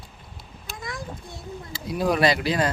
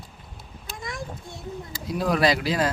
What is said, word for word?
இன்னும் ஒரு நாய்க்குட்டியே நே